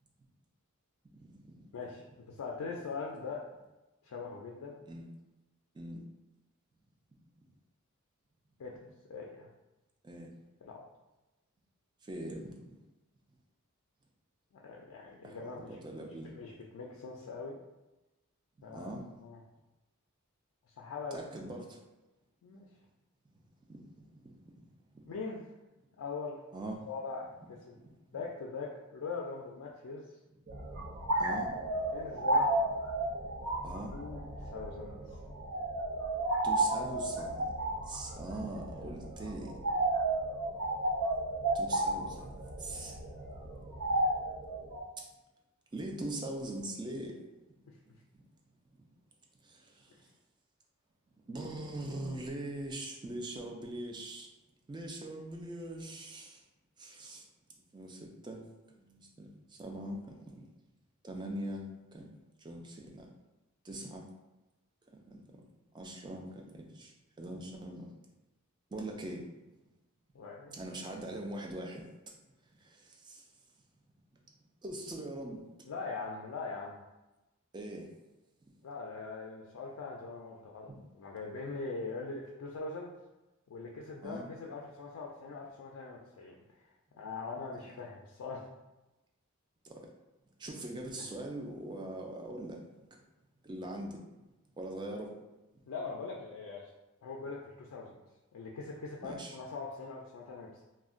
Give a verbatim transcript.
ماشي، انت سألتني السؤال ده شبهه جدا. مم. مم. اترس ايه ايه العب. فين؟ يعني الإجابة مش العبط مش الأبيض. مش بتميك سنس أوي. اه. آه، بس هحاول ألف. تأكد برضه. ماشي. مين أول اه. لاعب كسب باك تو باك رويال رامبل ماتشز اه. in the اه. thousands؟ تو ثاوزندز. اه قلت لي تو ثاوزندز. ليه تو ثاوزندز ليه؟ برر، ليش ليش يا رب ليش ليش يا رب ليش؟ ستة سبعة كان تمانية كان جون سينا، تسعة كان عشرة كان ايش، حداشر. بقول لك ايه، واحد. انا مش هعدي عليهم واحد واحد. استر يا رب. لا يا عم، لا يا عم، ايه لا. لا، السؤال فعلا زي ما أنا قلت غلط. هما جايبين لي يقول لي في ألفين واللي كسب ده اه كسب ألف وتسعمية وسبعة وتسعين و ألف وتسعمية وتمانية وتسعين. آه، وأنا مش فاهم السؤال. طيب، شوف إجابة السؤال وأقول لك اللي عندي ولا أغيره. لا، ما بقول لك هو بيقول لك في ألفين اللي كسب كسب في ماشي. ألف وتسعمية وسبعة وتسعين و ألف وتسعمية وتمانية وتسعين.